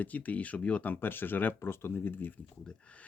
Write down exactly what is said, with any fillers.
летіти, і щоб його там перший жереб просто не відвів нікуди.